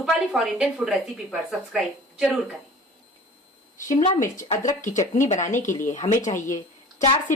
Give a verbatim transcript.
Rupali for Indian food recipe पर subscribe जरूर करें। शिमला मिर्च अदरक की चटनी बनाने के लिए हमें चाहिए चार से